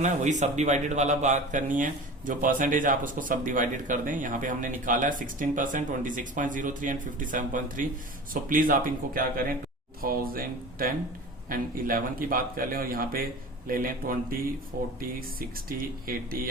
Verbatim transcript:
ना वही सब डिवाइडेड वाला बात करनी है, जो परसेंटेज आप उसको सब डिवाइडेड कर दें। यहाँ पे हमने निकाला है sixteen percent, twenty six point zero three and fifty seven point three. So please आप इनको क्या करें, two thousand ten and eleven की बात कर लें और यहाँ पे ले लें ट्वेंटी, फोर्टी, सिक्सटी, एटी